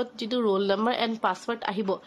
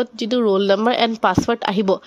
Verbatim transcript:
যেটো roll number and password আহিব